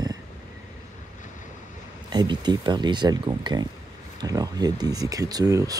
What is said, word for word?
habité par les Algonquins. Alors, il y a des écritures